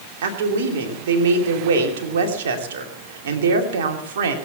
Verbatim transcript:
After leaving, they made their way to Westchester and there found Frank